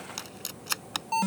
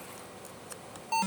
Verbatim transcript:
(no speech)